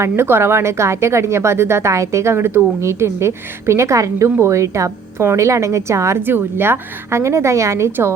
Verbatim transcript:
മണ്ണ് കുറവാണ്, കാറ്റൊക്കെ അടിഞ്ഞപ്പോൾ അത് ഇതാ താഴത്തേക്ക് അങ്ങോട്ട് തൂങ്ങിയിട്ടുണ്ട്. പിന്നെ കറണ്ടും പോയിട്ടാ, ഫോണിലാണെങ്കിൽ ചാർജും ഇല്ല. അങ്ങനെ ഇതാ ഞാൻ ചോ